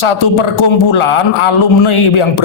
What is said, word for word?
satu perkumpulan alumni yang